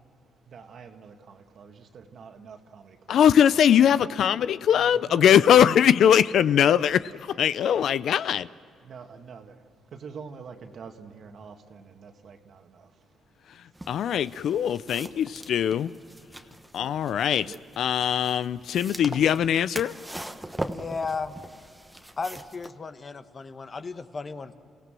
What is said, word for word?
That I have another comedy club. It's just there's not enough comedy clubs. I was gonna say you have a comedy club. Okay, you're like another. Like, oh my god. No, another. Because there's only like a dozen here in Austin, and that's like not enough. All right, cool. Thank you, Stu. All right, um, Timothy, do you have an answer? Yeah, I have a serious one and a funny one. I'll do the funny one